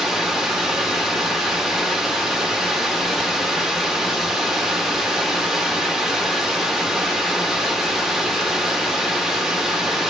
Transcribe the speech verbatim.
(no speech)